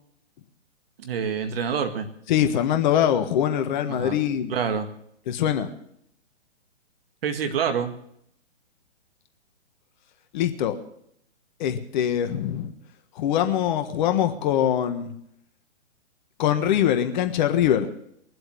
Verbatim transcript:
Eh, entrenador, pe. Sí, Fernando Gago, jugó en el Real Ajá, Madrid. claro. ¿Te suena? Sí, sí, claro. Listo. Este, jugamos, jugamos con, con River, en cancha River.